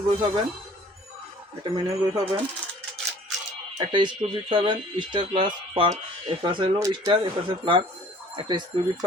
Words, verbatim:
বই পাবেন, একটা ম্যানুয়াল বই পাবেন, একটা স্ক্রু বিট পাবেন, স্টার প্লাস প্লাগ, এ পাশে হলো স্টার, এ পাশে প্লাগ, একটা স্ক্রু বিট